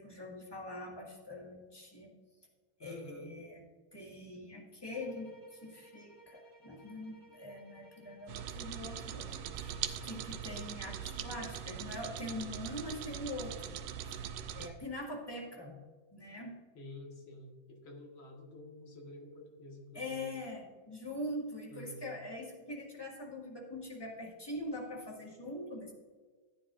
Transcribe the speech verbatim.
já ouvi falar bastante. É, tem aquele que fica na, é, na Pirâmide que tem artes plásticas, não é? Tem um, mas tem o outro. É a Pinacoteca, né? Sim, sim. Que fica do lado do Museu da Língua Portuguesa, inclusive. É, junto, e por isso que Uhum. é, é isso que eu queria tirar essa dúvida contigo. É pertinho, dá para fazer junto nesse